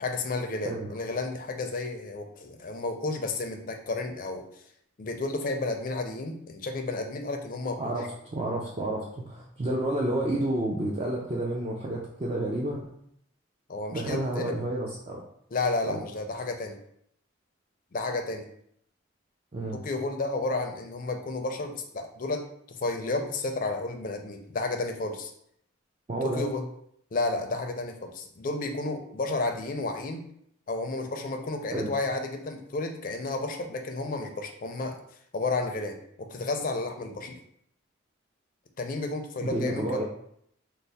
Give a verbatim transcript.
حاجة اسمها الغيلان. مم. الغيلان دي حاجة زي هم وحوش بس متنكرين أو بيتولدوا فيهم بني آدمين عاديين شكل البني آدمين، قالك إن هم موجودين. عرفته عرفته عرفته. مش ده الولد اللي هو ايده بيتقلب كده منه وحاجات كده غريبة؟ هو ده مش كده شبه بتتقلب. فيروس او لا لا لا، مش ده، او ده حاجة تاني. ده حاجة تاني. طوكيو مم. غول ده عبارة عن إن هم يكونوا بشر، بس لا دول طفيليات بتسيطر على عقول البني آدمين، ده حاجة تانية خالص. ما هو طوكيو ده. غول، لا لا، ده حاجة تانية خالص. دول بيكونوا بشر عاديين واعيين، أو هم مش بشر، هم بيكونوا كائنات حلو. واعية عادي جدا بتتولد كأنها بشر، لكن هم مش بشر، هم عبارة عن غيران وبتتغذى على لحم البشر. التانيين بيكونوا طفيليات دي جاية من كوكب. فضائي.